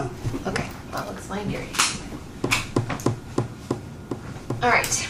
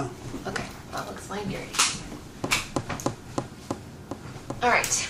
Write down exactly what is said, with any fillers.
Okay, I'll explain here. All right.